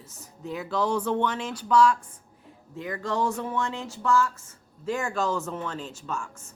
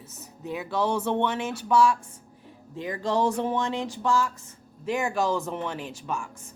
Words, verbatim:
There goes a one inch box. There goes a one inch box. There goes a one inch box.